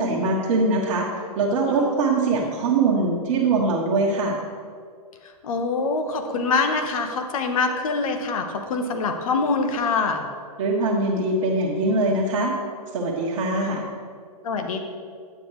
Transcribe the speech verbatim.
ใจมากขึ้นนะคะแล้วก็ลดความเสี่ยงข้อมูลที่ลวงเราด้วยค่ะโอ้ขอบคุณมากนะคะเข้าใจมากขึ้นเลยค่ะขอบคุณสำหรับข้อมูลค่ะด้วยความยินดีเป็นอย่างยิ่งเลยนะคะสวัสดีค่ะสวัสดี